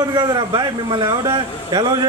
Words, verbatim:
కదరా బాయ్ మిమ్మల్ని ఎవడ ఎలా